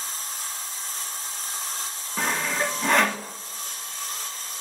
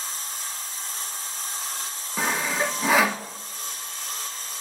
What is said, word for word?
(no speech)